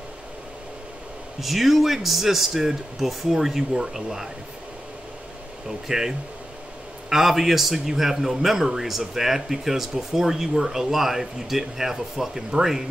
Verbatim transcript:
You existed before you were alive. Okay? Obviously, you have no memories of that because before you were alive, you didn't have a fucking brain.